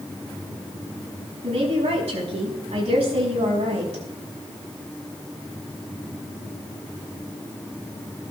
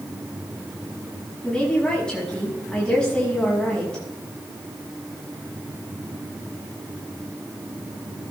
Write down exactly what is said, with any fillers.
You may be right, Turkey. I dare say you are right.